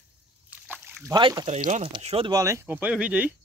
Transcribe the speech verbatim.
Baita trairona, tá show de bola, hein? Acompanha o vídeo aí.